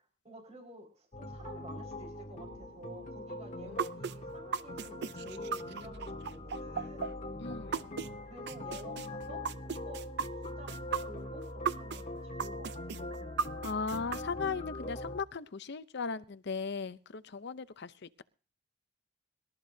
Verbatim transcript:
뭔가 그리고 좀 사람이 많을 수도 있을 것 같아서 거기가 예원이 상암리에서 제일 유명한 곳이거든. 음. 그래서 예원 가서 그거 시장 보고 그러면 재밌을 것 같아. 아, 상하이는 그냥 삭막한 도시일 줄 알았는데 그런 정원에도 갈 수 있다.